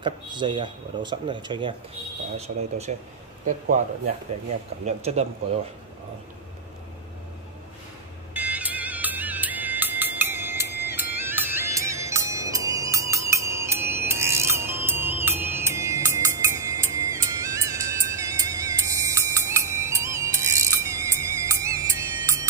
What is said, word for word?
cắt dây ra và đấu sẵn này cho anh em. Đó, sau đây tôi sẽ test qua đoạn nhạc để anh em cảm nhận chất âm của nó. Đó.